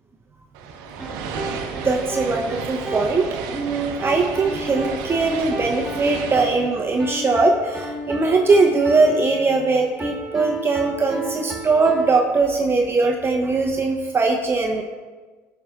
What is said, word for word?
That's a wonderful point. Mm, I think healthcare will benefit uh, in, in short. Imagine rural area where people can consult top doctors in a real time using five G and